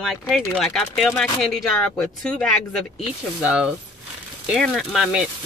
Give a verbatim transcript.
like crazy. Like, I filled my candy jar up with two bags of each of those, and my mint